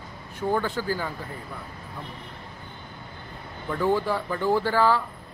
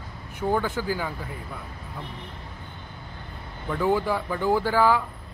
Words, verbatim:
षोडशदिनाङ्कः एव अहं बडोद बडोदरा